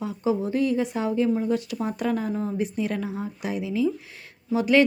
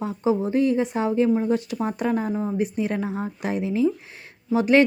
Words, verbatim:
ಹಾಕ್ಕೋಬೋದು. ಈಗ ಶಾವಿಗೆ ಮುಳುಗೋಷ್ಟು ಮಾತ್ರ ನಾನು ಬಿಸಿನೀರನ್ನು ಹಾಕ್ತಾಯಿದ್ದೀನಿ. ಮೊದಲೇ